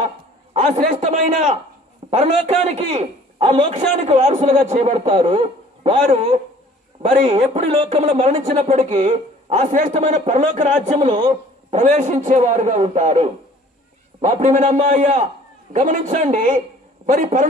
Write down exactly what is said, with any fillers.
ఆ శ్రేష్టమైన పరలోకానికి ఆ మోక్షానికి వారసులుగా చేయబడతారు. వారు మరి ఎప్పుడు లోకంలో మరణించినప్పటికీ ఆ శ్రేష్టమైన పరలోక రాజ్యంలో ప్రవేశించేవారుగా ఉంటారు. మా ప్రియమైన అమ్మాయ్య గమనించండి, మరి